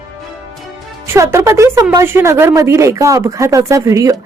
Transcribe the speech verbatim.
छत्रपती संभाजीनगर मधील एका अपघाताचा व्हिडिओ